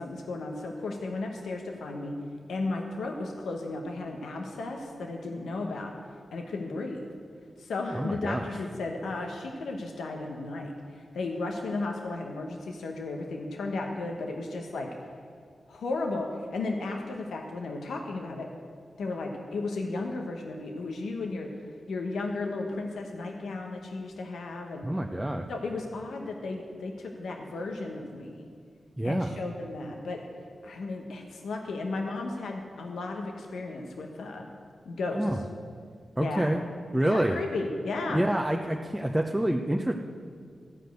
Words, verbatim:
something's going on. So of course they went upstairs to find me, and my throat was closing up. I had an abscess that I didn't know about, and I couldn't breathe. So oh the doctors had said, uh, she could have just died in the night. They rushed me to the hospital, I had emergency surgery, everything turned out good, but it was just like horrible. And then after the fact, when they were talking about it, they were like, it was a younger version of you. It was you and your your younger little princess nightgown that you used to have. And oh my God. So it was odd that they, they took that version of me yeah. and showed them that. But I mean, it's lucky. And my mom's had a lot of experience with uh, ghosts. Oh. Okay. Yeah. Really? Creepy. Yeah. Yeah, I, I can't. That's really interesting.